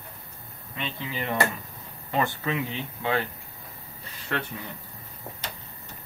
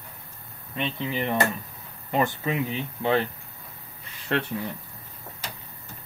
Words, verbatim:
making it um, more springy by stretching it.